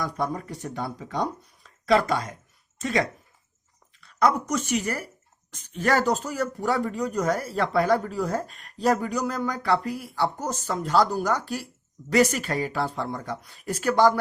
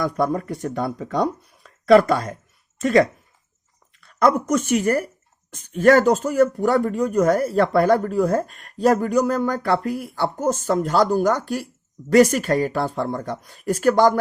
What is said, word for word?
Transformer किस सिद्धांत पे काम करता है। ठीक है, अब कुछ चीज़ें, यह दोस्तों ये पूरा वीडियो जो है, यह पहला वीडियो है, यह वीडियो में मैं काफ़ी आपको समझा दूंगा कि बेसिक है ये ट्रांसफार्मर का। इसके बाद